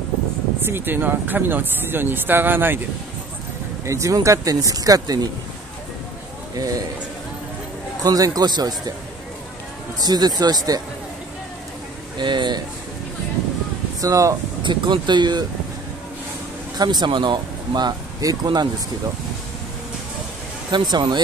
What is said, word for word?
罪というのは神の秩序に従わないで、えー、自分勝手に好き勝手に、えー、婚前交渉をして中絶をして、えー、その結婚という神様の、まあ、栄光なんですけど、神様の栄